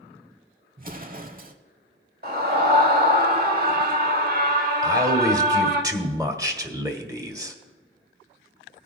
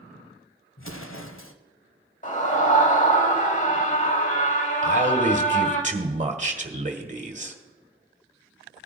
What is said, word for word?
I always give too much to ladies.